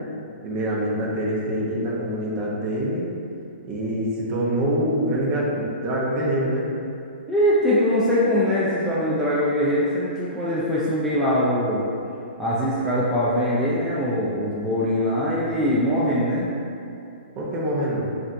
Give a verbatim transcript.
Primeiramente, a terceira na comunidade dele e se tornou o grande dragão guerreiro, né? E tipo, não sei como, né? Ele se tornou o Dragão Guerreiro, sendo que quando ele foi subir lá o, as escadas pra vender, né? O, os bolinhos lá, ele morreu, né? Por que morrendo?